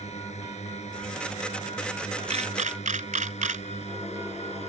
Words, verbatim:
(no speech)